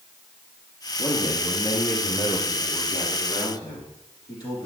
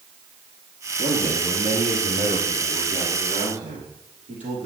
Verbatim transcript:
One day, when many of the meadow people were gathered around him, he told